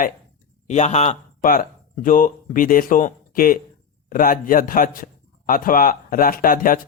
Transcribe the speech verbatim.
यहाँ पर जो विदेशों के राज्याध्यक्ष अथवा राष्ट्राध्यक्ष